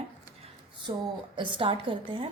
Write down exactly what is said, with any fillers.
So start करते हैं।